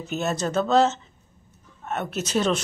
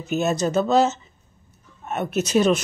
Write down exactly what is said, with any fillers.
ପିଆଜ ଦବା ଆଉ କିଛି